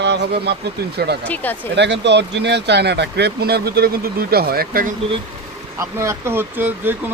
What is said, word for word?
Colour হবে মাত্র তিনশো টাকা। ঠিক আছে, এটা কিন্তু অরিজিনাল চায়নাটা ক্রেপ মুনার ভিতরে কিন্তু দুইটা হয়, একটা কিন্তু আপনার একটা হচ্ছে যে কোনো